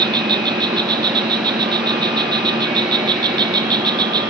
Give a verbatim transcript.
(no speech)